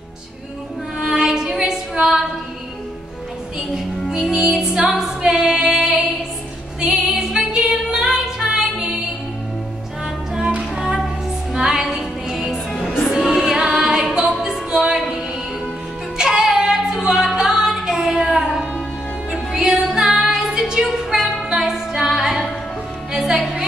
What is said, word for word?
To my dearest Robbie, I think we need some space. Please forgive my timing. Dot, dot, dot, smiley face. You see, I woke this morning, prepared to walk on air, but realized that you cramped my style as I